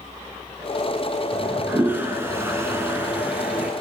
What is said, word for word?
(no speech)